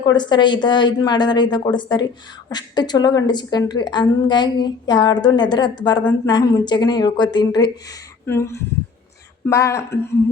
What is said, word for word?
ಕೊಡಿಸ್ತಾರೆ, ಇದು ಇದು ಮಾಡಿದ್ರೆ ಇದು ಕೊಡಿಸ್ತಾರೆ. ಅಷ್ಟು ಚಲೋ ಗಂಡು ಸಿಕ್ಕನ್ರಿ. ಹಂಗಾಗಿ ಯಾರ್ದು ನೆದರ್ ಹತ್ಬಾರ್ದಂತ ನಾನು ಮುಂಚೆಗೇ ಹೇಳ್ಕೊತೀನಿ ರೀ. ಭಾಳ